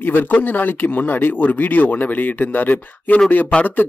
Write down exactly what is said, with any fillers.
இவர் கொஞ்ச நாளைக்கு முன்னாடி ஒரு வீடியோ ஒண்ணு வெளியிட்டு இருந்தாரு. என்னுடைய படத்துக்கு